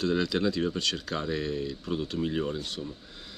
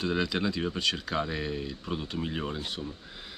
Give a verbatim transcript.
delle alternative per cercare il prodotto migliore, insomma.